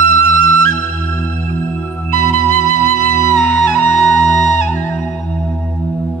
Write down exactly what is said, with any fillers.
(no speech)